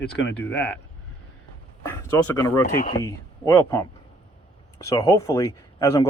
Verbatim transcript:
it's going to do that. It's also going to rotate the oil pump. So hopefully, as I'm going